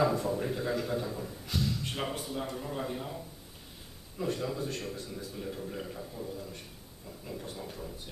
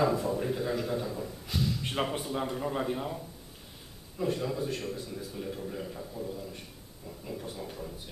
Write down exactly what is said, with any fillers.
favorită, că am jucat acolo. Și la postul de antrenor la Dinamo? Nu știu, am văzut și eu că sunt destule probleme pe acolo, dar nu știu. Nu, nu pot să mă pronunț.